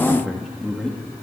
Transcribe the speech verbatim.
convert